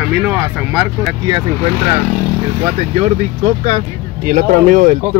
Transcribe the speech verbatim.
Camino a San Marcos. Aquí ya se encuentra el cuate Jordi Coca y el otro amigo del Coca.